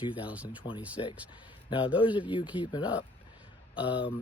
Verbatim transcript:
two thousand twenty-six. Now, those of you keeping up, um,